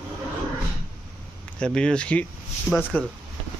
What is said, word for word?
अभी इसकी बस करो।